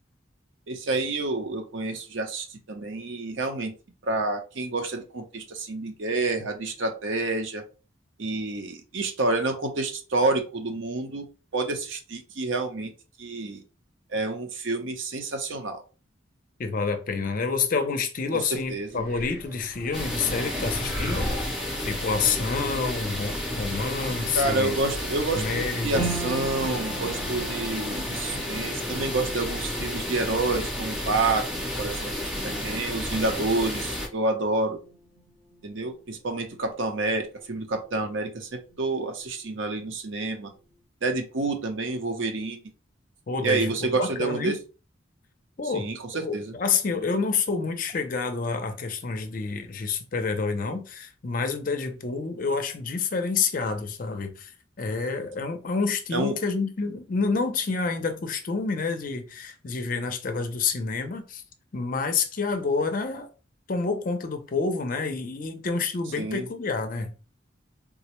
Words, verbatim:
Esse aí eu, eu conheço, já assisti também, e realmente, para quem gosta de contexto assim de guerra, de estratégia e história, né, o contexto histórico do mundo, pode assistir que realmente que é um filme sensacional, Que vale a pena, né? Você tem algum estilo com assim certeza. favorito de filme, de série que tá assistindo? Tipo ação, ro- Cara, eu romance, gosto, eu gosto muito de comédia. ação, gosto de, de suspense, também gosto de alguns filmes de heróis, como Batman, por exemplo, Superman, Os Vingadores, que eu adoro, entendeu? Principalmente o Capitão América, filme do Capitão América, sempre estou assistindo ali no cinema. Deadpool também, Wolverine. Pô, E aí, você Deadpool gosta de bacana, algum hein? desses? Pô, Sim, com pô, certeza. assim, eu eu não sou muito chegado a, a questões de, de super-herói, não, mas o Deadpool eu acho diferenciado, sabe? É, é um, é um É estilo que um, a gente n- não tinha ainda costume, né, de, de ver nas telas do cinema, mas que agora tomou conta do povo, né, e, e tem um estilo bem sim, peculiar, né?